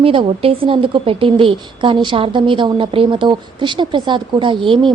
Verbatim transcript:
మీద ఒట్టేసినందుకు పెట్టింది. కానీ శారద మీద ఉన్న ప్రేమతో కృష్ణప్రసాద్ కూడా ఏమీ